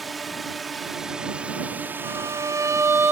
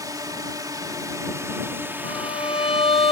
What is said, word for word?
(no speech)